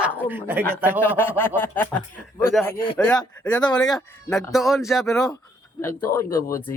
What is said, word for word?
Tao mo na. Tao. Basta, basta, basta, basta, nagtuon siya pero nagtuon ka po siya.